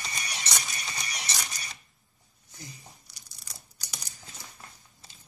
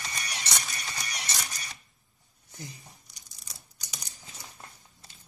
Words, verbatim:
Sì.